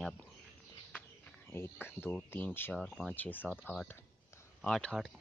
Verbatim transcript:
अब एक दो तीन चार पाँच छः सात आठ आठ आठ